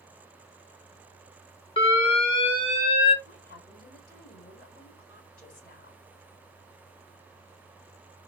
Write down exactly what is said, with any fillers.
happened in the demo that we clocked just now?